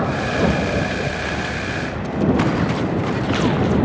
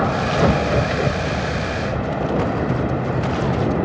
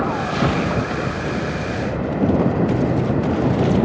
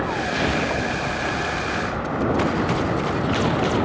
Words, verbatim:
(no speech)